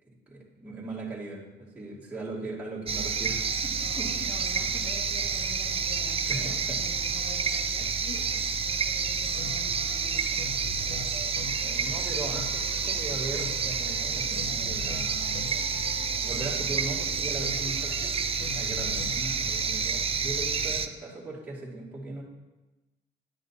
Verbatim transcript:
Es mala calidad, así es a lo que, a lo que me refiero. No, no, no se ve que tenía no, pero antes de voy a ver Volver al Futuro no, porque ya la versión es grande. Yo le gusta ese caso porque hace tiempo que no